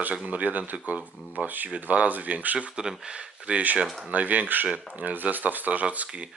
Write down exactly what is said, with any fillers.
jak numer jeden, tylko właściwie dwa razy większy, w którym kryje się największy zestaw strażacki